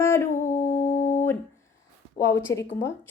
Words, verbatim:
വാവ് ഉച്ചരിക്കുമ്പോൾ